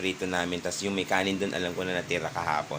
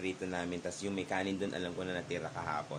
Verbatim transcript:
Rito namin. Tapos yung may kanin doon, alam ko na natira kahapon.